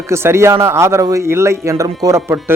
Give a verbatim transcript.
சரியான ஆதரவு இல்லை என்றும் கூறப்பட்டு